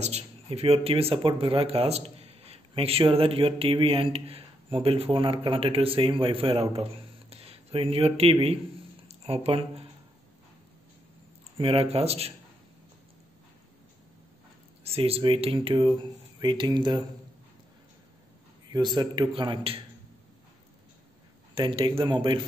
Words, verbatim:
If your T V support Miracast, make sure that your T V and mobile phone are connected to the same Wi-Fi router. So in your T V, open Miracast. See, it's waiting to waiting the user to connect. Then take the mobile